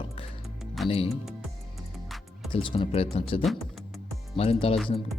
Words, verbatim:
అని తెలుసుకునే ప్రయత్నం చేద్దాం. మరింత ఆలోచన